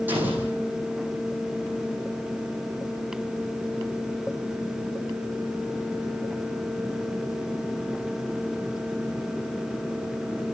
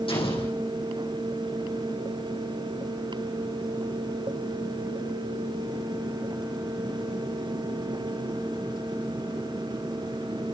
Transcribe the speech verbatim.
(no speech)